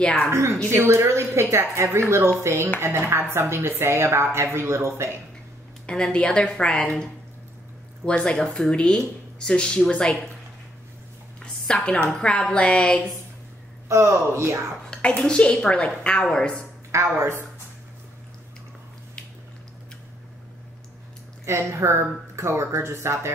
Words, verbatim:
Yeah, you she can, literally picked at every little thing and then had something to say about every little thing. And then the other friend was like a foodie, so she was like sucking on crab legs. Oh, yeah. I think she ate for like hours. Hours. And her coworker just sat there.